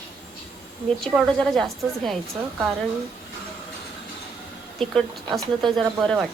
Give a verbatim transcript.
मिरची पावडर जरा जास्तच घ्यायचं, कारण तिखट असलं तर जरा बरं वाटतं.